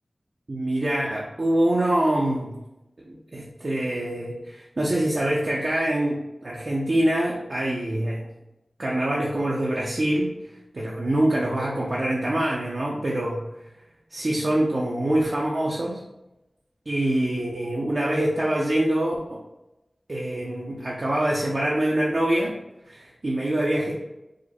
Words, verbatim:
Mirá, hubo uno, este, no sé si sabés que acá en Argentina hay eh, carnavales como los de Brasil, pero nunca los vas a comparar en tamaño, ¿no? Pero sí son como muy famosos. Y una vez estaba yendo, eh, acababa de separarme de una novia y me iba de viaje